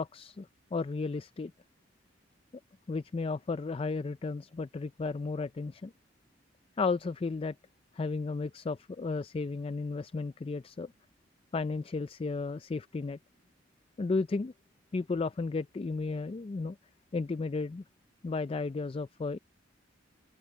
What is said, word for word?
stocks or real estate, which may offer higher returns but require more attention. I also feel that having a mix of uh, saving and investment creates a financial sa- safety net. Do you think people often get imi- you know intimidated by the ideas of uh,